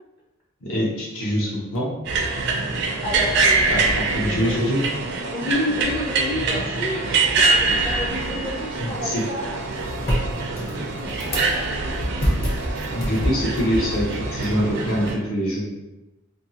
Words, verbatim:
Et tu tu joues souvent? Alors, heu, Tu as tu as pu jouer aujourd'hui? oui, oui, oui, oui, bien sûr. Heu, il faudrait juste prendre la C'est licence. Du coup, c'est tous les c'est tu tu joues à peu près un peu tous les jours?